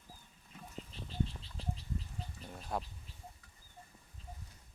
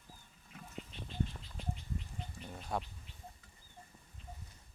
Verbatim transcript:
นี่ครับ